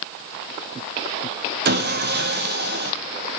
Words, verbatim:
(no speech)